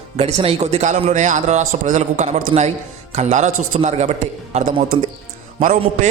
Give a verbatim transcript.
గడిచిన ఈ కొద్ది కాలంలోనే ఆంధ్ర రాష్ట్ర ప్రజలకు కనబడుతున్నాయి. కళ్ళారా చూస్తున్నారు కాబట్టి అర్థమవుతుంది. మరో ముప్పై